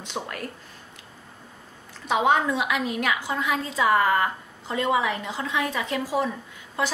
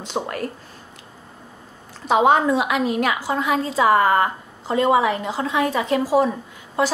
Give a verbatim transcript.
สวยแต่ว่าเนื้ออันนี้เนี่ยค่อนข้างที่จะเขาเรียกว่าอะไรเนื้อค่อนข้างที่จะเข้มข้นเพราะ